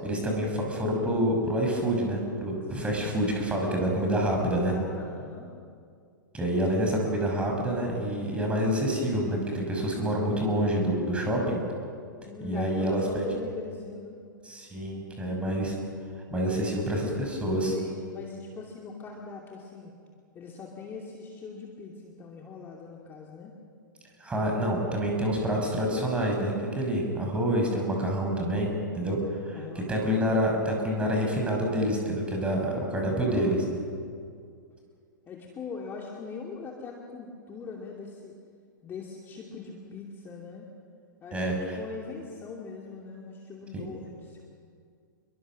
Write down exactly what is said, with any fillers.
Eles também foram pro, pro iFood, né? Pro, pro fast food que fala, que é da comida rápida, né? Que aí, além dessa comida rápida, né? E, e é mais acessível, né? Porque tem pessoas que moram muito longe do, do shopping. E aí elas pedem. Sim, que é mais, mais acessível para essas pessoas. Mas, tipo assim, o cardápio, assim, ele só tem esse estilo de pizza, então, enrolada no caso, né? Ah, não, também tem os pratos tradicionais, né? Tem aquele arroz, tem o macarrão também, entendeu? Que tem a culinária, tem a culinária refinada deles, entendeu? Que é da, o cardápio deles. É tipo, eu acho que nenhum lugar tem a cultura, né, desse, desse tipo de pizza, né? Acho que é uma É, invenção mesmo, né? Um estilo sim. novo de se